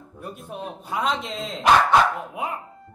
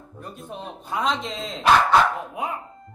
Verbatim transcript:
여기서 과하게 어, 와!